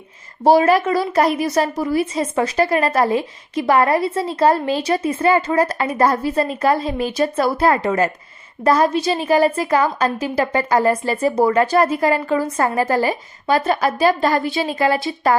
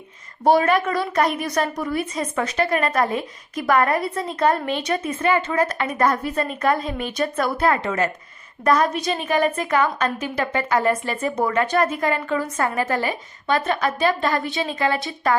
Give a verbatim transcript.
बोर्डाकडून काही दिवसांपूर्वीच हे स्पष्ट करण्यात आले की बारावीचा निकाल मेच्या तिसऱ्या आठवड्यात आणि दहावीचा निकाल हे मेच्या चौथ्या आठवड्यात. दहावीच्या निकालाचे काम अंतिम टप्प्यात आले असल्याचे बोर्डाच्या अधिकाऱ्यांकडून सांगण्यात आले. मात्र अद्याप दहावीच्या निकालाची